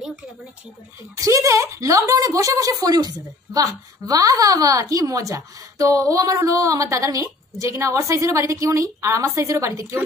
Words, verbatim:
থ্রিতে লকডাউনে বসে বসে ফোরে উঠে যাবে। বাহ বাহ বাহ বাহ, কি মজা। তো ও আমার হলো আমার দাদার মেয়ে, যে কিনা ওর সাইজেরও বাড়িতে কেউ নেই আর আমার সাইজেরও বাড়িতে কেউ